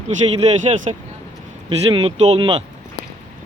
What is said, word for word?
Bu şekilde yaşarsak bizim mutlu olma